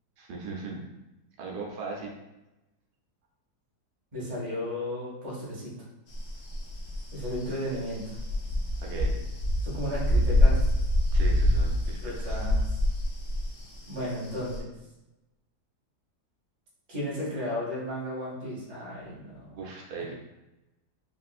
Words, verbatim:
Algo fácil. Le salió postrecito, le salió entretenimiento. Ok. Son como unas crispetas Sí, sí, son crispetas. dispersadas. Bueno, entonces, ¿quién es el creador del manga One Piece? Ay, no. Uf, está difícil.